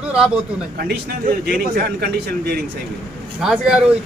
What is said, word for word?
రాబోతున్నాయి. Conditional జైనింగ్స్, unconditional జైనింగ్స్ అవి. దాస్ గారు